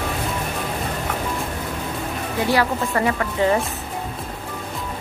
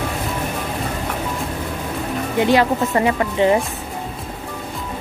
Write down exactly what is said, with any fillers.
Jadi aku pesannya pedas.